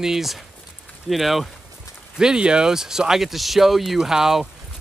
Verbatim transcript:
these, you know, videos so I get to show you how